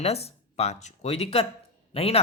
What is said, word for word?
Minus पाँच। कोई दिक्कत नहीं ना।